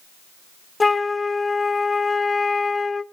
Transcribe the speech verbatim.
(no speech)